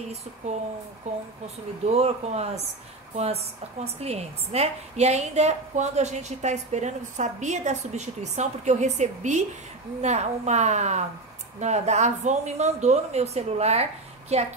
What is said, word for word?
isso com, com o consumidor, com as, com, as, com as clientes, né? E ainda quando a gente está esperando, sabia da substituição, porque eu recebi na, uma... Na, a Avon me mandou no meu celular que aqui